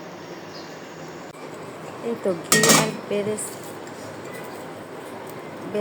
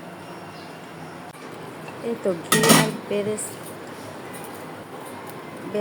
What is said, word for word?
এই তো ঘি আর বেরেস